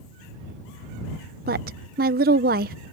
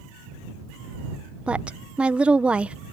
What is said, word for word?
But, my little wife,